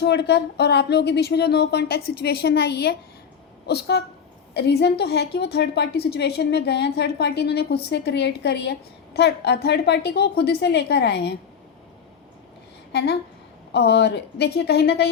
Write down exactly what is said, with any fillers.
छोड़कर और आप लोगों के बीच में जो नो कॉन्टैक्ट सिचुएशन आई है उसका रीज़न तो है कि वो थर्ड पार्टी सिचुएशन में गए हैं, थर्ड पार्टी इन्होंने खुद से क्रिएट करी है, थर्ड थर्ड पार्टी को खुद से लेकर आए हैं, है ना। और देखिए कहीं ना कहीं